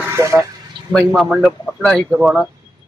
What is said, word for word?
महिमा मंडप अपना ही करवाना।